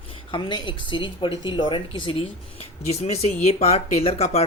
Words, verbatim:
हमने एक सीरीज पढ़ी थी लॉरेंट की सीरीज, जिसमें से ये पार्ट टेलर का पार्ट